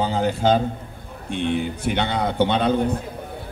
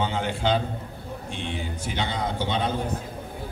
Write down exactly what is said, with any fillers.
Van a dejar y se irán a tomar algo.